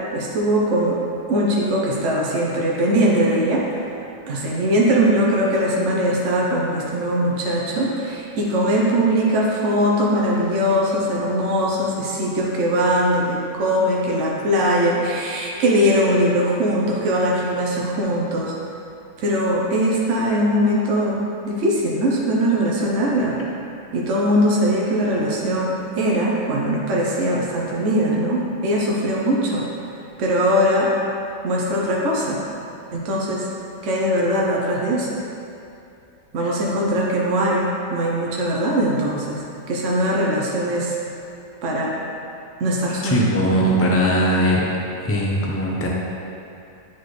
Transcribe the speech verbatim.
Estuvo con un chico que estaba siempre pendiente de ella. Hasta que bien terminó, creo que la semana ya estaba con este nuevo muchacho y con él publica fotos maravillosas, hermosas, de sitios que van, donde comen, que la playa, que leyeron un libro juntos, que van al gimnasio juntos. Pero ella está en un momento difícil, ¿no? Es una relación larga y todo el mundo sabía que la relación era, bueno, nos parecía bastante unida, ¿no? Ella sufrió mucho, pero ahora muestra otra cosa. Entonces, ¿qué hay de verdad atrás de eso? Vamos a encontrar que no hay, no hay mucha verdad entonces, que esa nueva relación es para no estar sola. Sí, para eh,